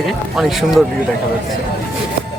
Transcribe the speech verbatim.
অনেক সুন্দর ভিউ দেখা যাচ্ছে।